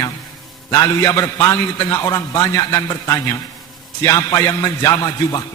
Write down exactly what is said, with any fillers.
Lalu ia berpaling di tengah orang banyak dan bertanya, siapa yang menjamah jubah